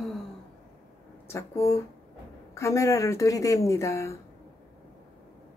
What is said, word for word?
자꾸 카메라를 들이댑니다.